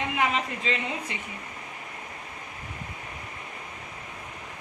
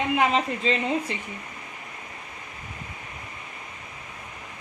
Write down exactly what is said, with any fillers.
એમ નામાંથી જોઈને હું શીખી.